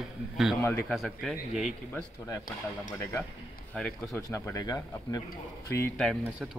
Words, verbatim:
कमाल दिखा सकते हैं। यही कि बस थोड़ा एफर्ट डालना पड़ेगा, हर एक को सोचना पड़ेगा, अपने फ्री टाइम में से